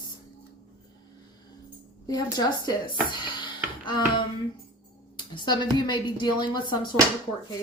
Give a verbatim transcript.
We have Justice. Um, some of you may be dealing with some sort of a court case.